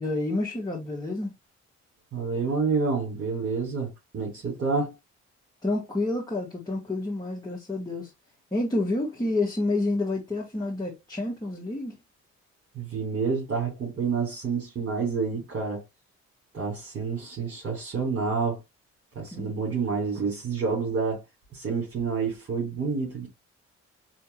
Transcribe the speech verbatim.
E aí, meu chegado, beleza? Fala aí, meu amigão, beleza? Como é que você tá? Tranquilo, cara, tô tranquilo demais, graças a Deus. Hein, tu viu que esse mês ainda vai ter a final da Champions League? Vi mesmo, tava acompanhando as semifinais aí, cara. Tá sendo sensacional. Tá sendo bom demais. Esses jogos da semifinal aí foi bonito.